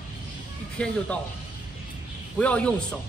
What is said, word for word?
一天就到了，不要用手。